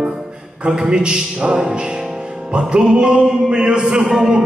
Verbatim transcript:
как мечтаешь, подлунные звуки.